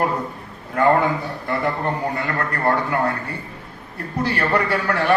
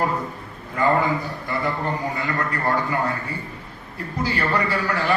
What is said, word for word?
రావడం దాదాపుగా మూడు నెలలు బట్టి వాడుతున్నాం ఆయనకి. ఇప్పుడు ఎవరు కనబడి ఎలా